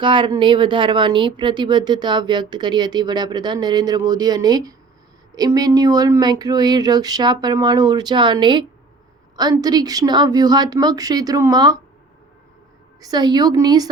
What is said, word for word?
કારને વધારવાની પ્રતિબદ્ધતા વ્યક્ત કરી હતી. વડાપ્રધાન નરેન્દ્ર મોદી અને ઇમેન્યુઅલ મેક્રોએ રક્ષા, પરમાણુ ઉર્જા અને અંતરિક્ષના વ્યૂહાત્મક ક્ષેત્રોમાં સહયોગની